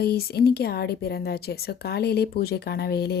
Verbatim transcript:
இன்றைக்கி ஆடி பிறந்தாச்சு. ஸோ காலையிலே பூஜைக்கான வேலையை